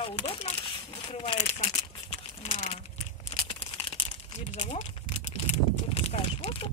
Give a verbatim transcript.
удобно, закрывается на зип-замок. Тут ставишь воздух.